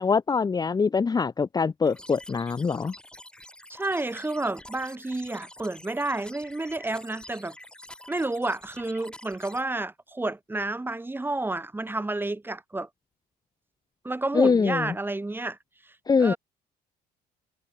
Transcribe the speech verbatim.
แต่ว่าตอนเนี้ยมีปัญหากับการเปิดขวดน้ำเหรอ? ใช่ คือแบบบางทีอะเปิดไม่ได้ ไม่ ไม่ได้แอปนะ แต่แบบไม่รู้อะ คือเหมือนกับว่าขวดน้ำบางยี่ห้ออะมันทำมาเล็กอะ แบบ มันก็อืหมุนยาก ม อะไรเงี้ย อืม เออ